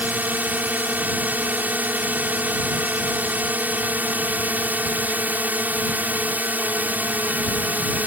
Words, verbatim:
(no speech)